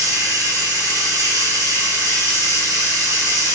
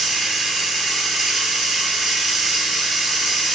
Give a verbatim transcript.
(no speech)